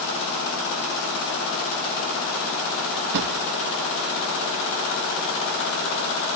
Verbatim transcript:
(no speech)